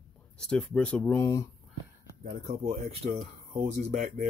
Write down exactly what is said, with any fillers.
stiff bristle broom. Got a couple of extra hoses back there.